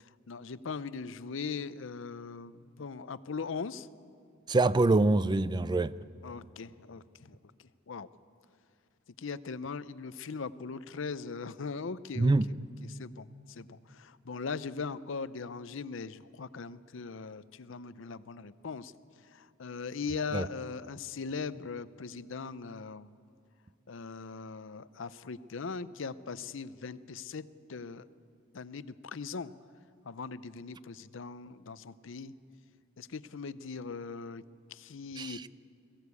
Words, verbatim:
Non, j'ai pas envie de jouer. Euh, bon, Apollo onze. C'est Apollo onze, oui, bien joué. Ok, ok, ok. Waouh. C'est qu'il y a tellement le film Apollo treize. Euh, ok, ok, ok, c'est bon, c'est bon. Bon, là, je vais encore déranger, mais je crois quand même que euh, tu vas me donner la bonne réponse. Euh, il y a ouais. euh, un célèbre président euh, euh, africain qui a passé vingt-sept euh, années de prison avant de devenir président dans son pays. Est-ce que tu peux me dire euh, qui